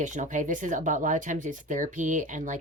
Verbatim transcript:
Okay, this is about, a lot of times it's therapy and like